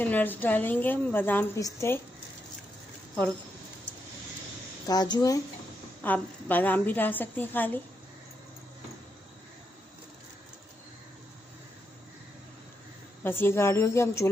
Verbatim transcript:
Nuts डालेंगे, बादाम पिस्ते और काजू हैं, आप बादाम भी डाल सकते हैं खाली। बस ये गाढ़ी होगी, हम चूल्हे